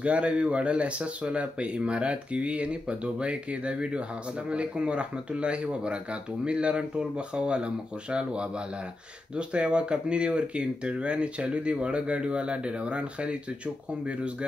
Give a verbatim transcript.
ګاروي وړل اساس ولا په امارات کې وی یعنی په دوبۍ کې دا ویډیو هغه. السلام علیکم ورحمت الله وبرکاتہ. امید لرم ټول بخواله مخوشال و اباله. دوستو یو کمپنی دی ورکی انټرویو نه چالو دی وړه ګاډي والا ډرایوران خلی ته چوک هم بیروزګار